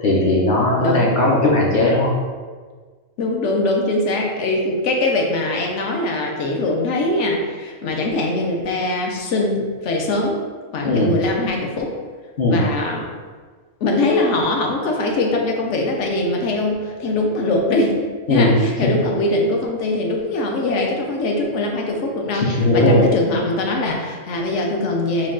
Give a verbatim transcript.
thì thì nó nó đang có một chút hạn chế, đúng hông? Đúng, đúng, đúng, chính xác. Ê, cái cái việc mà em nói là chị thường thấy nha, mà chẳng hạn như người ta xin về sớm khoảng chừng mười Ừm. lăm hai mươi phút Ừm. và mình thấy là họ hổng có phải chuyên tâm cho công việc á, tại vì mà theo theo đúng mà luật đi nha, Ừm. theo đúng là quy định của công ty thì đúng giờ mới về chứ đâu có về trước mười lăm hai chục phút được đâu. Mà Đúng trong cái rồi. trường hợp người ta nói là, à, bây giờ tôi cần về